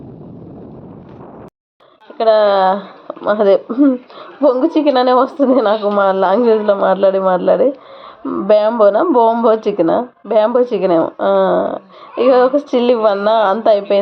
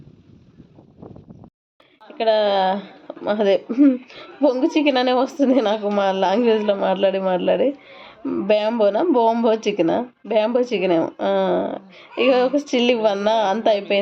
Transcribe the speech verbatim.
ఇక్కడ అదే బొంగు చికెన్ అనే వస్తుంది నాకు మా లాంగ్వేజ్లో మాట్లాడి మాట్లాడి బ్యాంబోనా బొంబో చికెనా బ్యాంబో చికెన్ ఏమో ఇక ఒక చిల్లి ఇవ్వన్నా అంత అయిపోయింది.